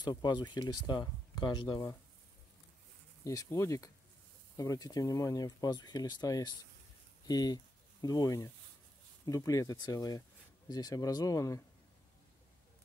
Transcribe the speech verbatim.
В пазухе листа каждого есть плодик. Обратите внимание, в пазухе листа есть и двойня. Дуплеты целые здесь образованы.